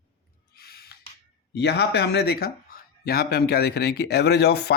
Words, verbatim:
यहाँ पे हमने देखा, यहाँ पे हम क्या देख रहे हैं कि एवरेज ऑफ